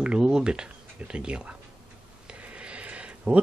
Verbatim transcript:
любит это дело. Вот